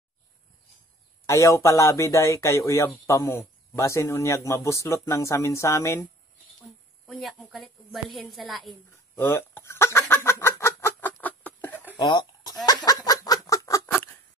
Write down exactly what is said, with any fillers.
Ayaw palabi day kay uyab pa mo. Basin unyag mabuslot ng samin-samin. Unya mo kalit og balhin sa lain. Uh. Oh.